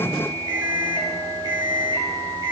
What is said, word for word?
(no speech)